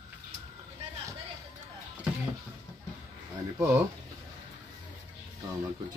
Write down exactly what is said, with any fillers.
Ano po? Oh, magkutsi.